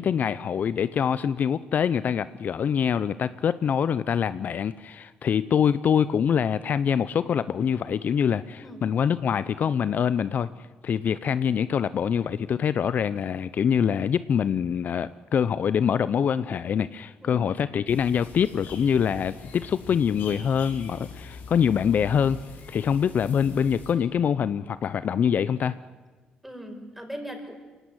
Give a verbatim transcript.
cái ngày hội để cho sinh viên quốc tế người ta gặp gỡ nhau, rồi người ta kết nối, rồi người ta làm bạn. Thì tôi tôi cũng là tham gia một số câu lạc bộ như vậy, kiểu như là mình qua nước ngoài thì có một mình ơn mình thôi. Thì việc tham gia những câu lạc bộ như vậy thì tôi thấy rõ ràng là kiểu như là giúp mình uh, cơ hội để mở rộng mối quan hệ này, cơ hội phát triển kỹ năng giao tiếp, rồi cũng như là tiếp xúc với nhiều người hơn, mở, có nhiều bạn bè hơn. Thì không biết là bên bên Nhật có những cái mô hình hoặc là hoạt động như vậy không ta? Ừ, ở bên Nhật cũng